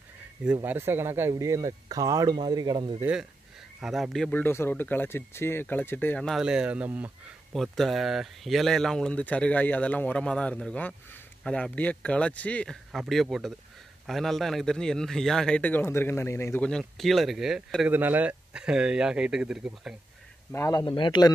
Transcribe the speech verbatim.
இது வருஷ கணக்காக இப்படியே இந்த காடு மாதிரி கிடந்தது. அதை அப்படியே புல்டோசர் விட்டு கிளச்சிச்சு கிளச்சிட்டு ஏன்னா அதில் அந்த மொத்த இலையெல்லாம் உளுந்து சருகாய் அதெல்லாம் உரமாக தான் இருந்திருக்கும். அதை அப்படியே கிளச்சி அப்படியே போட்டது. அதனால தான் எனக்கு தெரிஞ்சு என்ன ஏன் ஹைட்டுக்கு வளர்ந்துருக்குன்னு நினைக்கிறேன். இது கொஞ்சம் கீழே இருக்குது இருக்கிறதுனால ஏன் ஹைட்டுக்கு இருக்குது பாருங்கள். மேலே அந்த மேட்டில்